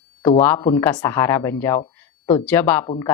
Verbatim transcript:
तो आप उनका सहारा बन जाओ। तो जब आप उनका